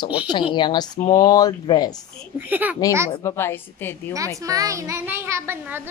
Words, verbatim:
Suot siyang iyang a small dress. May babae si Teddy. Oh my God. That's mine, and I have another.